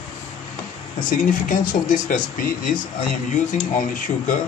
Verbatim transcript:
The significance of this recipe is I am using only sugar